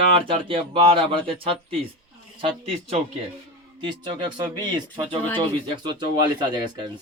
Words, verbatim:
आठ चार के बारह बारह छत्तीस, छत्तीस चौके तीस चौके एक सौ बीस, छः चौके चौबीस, एक सौ चौवालीस आ जाएगा इसका आंसर।